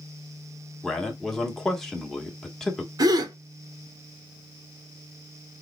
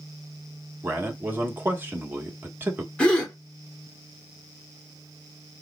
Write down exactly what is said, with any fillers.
Granite was unquestionably a typical